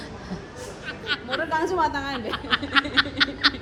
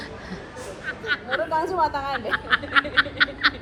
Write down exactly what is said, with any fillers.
Orang kasih mata kan deh.